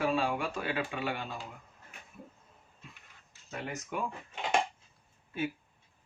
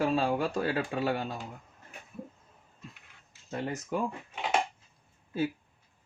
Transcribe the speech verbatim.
करना होगा तो एडाप्टर लगाना होगा। पहले इसको एक